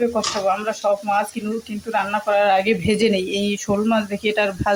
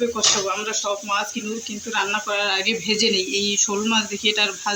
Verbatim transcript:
কষাবো। আমরা সব মাছ কিন্তু কিন্তু রান্না করার আগে ভেজে নেই। এই শোল মাছ দেখি এটার